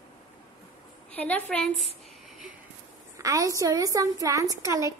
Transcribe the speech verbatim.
Hello friends, I'll show you some plants collected